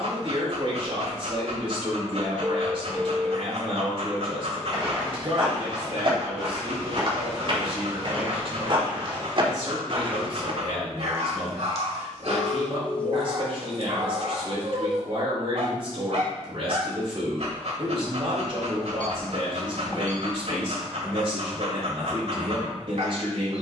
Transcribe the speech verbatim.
The earthquake shock and slightly disturbed the apparatus, and it took them half an hour to adjust it. Against that, I was sleeping as you were going to tell. I certainly noticed it had Mary's mother. When I came up, more especially now, Mister Swift, to inquire where he would store the rest of the food. It was not a jumble of pots and pans conveying through space a message that meant nothing to him in Mister Davis.